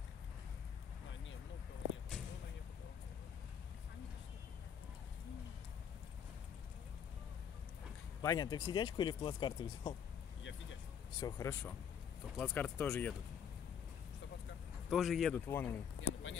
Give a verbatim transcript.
А, не, много кого нет. Кто на нету, кого много. Ваня, ты в сидячку или в плацкарты взял? Я в сидячку. Все, хорошо. То плацкарты тоже едут. Что плацкарты? Тоже едут, вон они. Не, ну понятно.